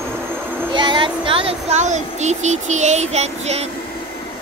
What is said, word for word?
Yeah, that's not as solid as D C T A's engine.